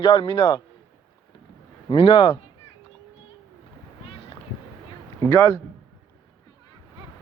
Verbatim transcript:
Gel Mina. Mina. Gel.